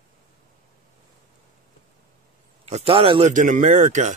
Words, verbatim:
I thought I lived in America.